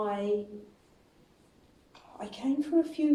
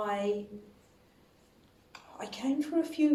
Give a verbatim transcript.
I, I came for a few